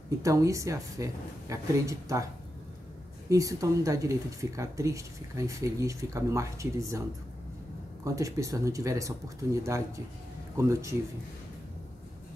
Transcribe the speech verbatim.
Então isso é a fé, é acreditar. Isso então me dá direito de ficar triste, ficar infeliz, ficar me martirizando. Quantas pessoas não tiveram essa oportunidade como eu tive?